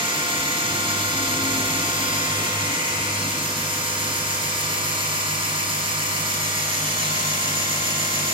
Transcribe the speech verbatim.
(no speech)